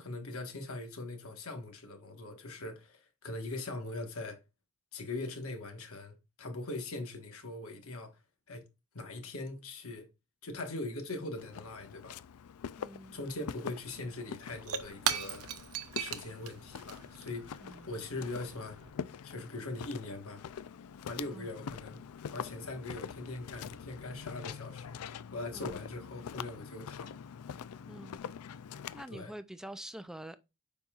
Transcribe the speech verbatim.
可能比较倾向于做那种项目制的工作，就是可能一个项目要在几个月之内完成，它不会限制你说我一定要哎哪一天去，就它只有一个最后的 deadline， 对吧？中间不会去限制你太多的一个时间问题吧。所以我其实比较喜欢，就是比如说你一年吧，啊六个月，我可能啊前三个月我天天干，一天干十二个小时，我来做完之后，后面我就躺。嗯，那你会比较适合